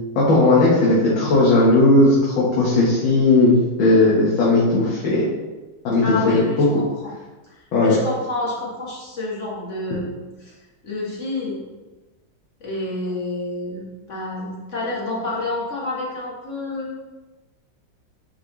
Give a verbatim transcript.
Bah, pour mon ex, elle était trop jalouse, trop possessive, et ça m'étouffait. Ça Ah m'étouffait oui, oui, je beaucoup. comprends. Oui, je Ouais. comprends, je comprends ce genre de, de fille. Et bah, t'as l'air d'en parler encore avec un peu